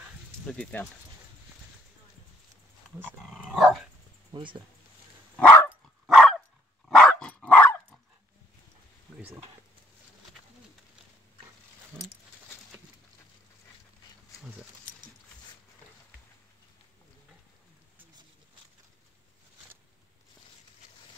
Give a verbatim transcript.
Look at them. What's that? What is that? Where is it? Huh? What is that?